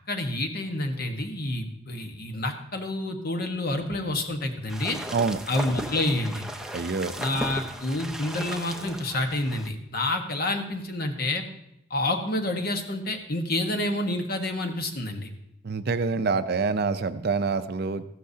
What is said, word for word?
అక్కడ ఏటయిందంటే అండి, ఈ ఈ నక్కలు, తోడేళ్ళు అరుపులవి వస్తుంటాయి కదండీ! అవును. అవి మొదలయ్యాయండి. అయ్యో! నాకు గుండెల్లో మాత్రం ఇంక స్టార్ట్ అయిందండి. నాకెలా అనిపించిందంటే, ఆకు మీద అడుగేస్తుంటే ఇంకేదనేమో నేను కాదేమో అనిపిస్తుందండి. అంతే గదండీ! ఆ టయాన, ఆ శబ్దాన అసలు